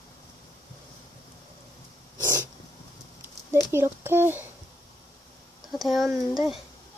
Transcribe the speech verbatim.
네, 이렇게 다 되었는데